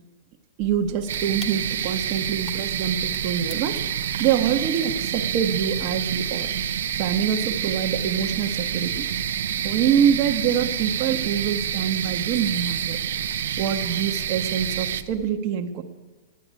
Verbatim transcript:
You just don't need to constantly impress them to grow in your life. They already accepted you as you are. Family also provide the emotional security, knowing that there are people who will stand by you no matter what, gives a sense of stability and confidence.